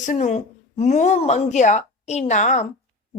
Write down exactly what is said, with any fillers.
ਉਸ ਨੂੰ ਮੂੰਹ ਮੰਗਿਆ ਇਨਾਮ